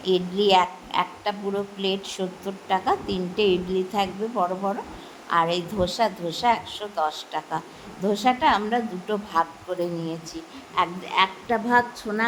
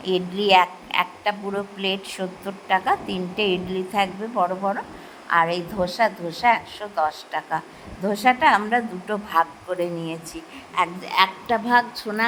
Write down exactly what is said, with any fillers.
ইডলি এক একটা পুরো প্লেট সত্তর টাকা, তিনটে ইডলি থাকবে বড় বড়। আর এই ধোসা ধোসা একশো দশ টাকা। ধোসাটা আমরা দুটো ভাগ করে নিয়েছি, এক একটা ভাগ ছোনা